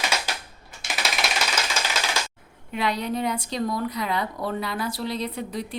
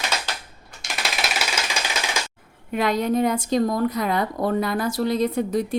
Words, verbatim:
রায়হানের আজকে মন খারাপ, ওর নানা চলে গেছে দুই তিন